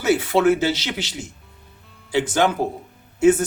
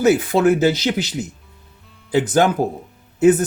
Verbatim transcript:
following them sheepishly. Example, is the